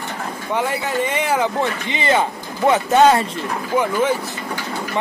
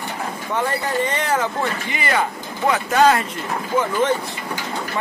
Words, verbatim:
Fala aí, galera, bom dia, boa tarde, boa noite.